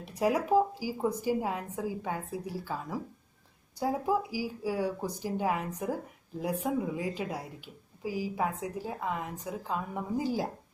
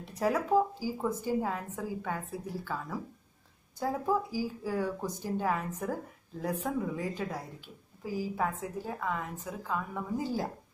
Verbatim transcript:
ചിലപ്പോൾ ഈ ക്വസ്റ്റ്യൻ്റെ ആൻസർ ഈ പാസേജിൽ കാണും, ചിലപ്പോൾ ഈ ക്വസ്റ്റ്യൻ്റെ ആൻസർ ലെസൺ റിലേറ്റഡ് ആയിരിക്കും. അപ്പോൾ ഈ പാസേജിലെ ആ ആൻസർ കാണണമെന്നില്ല.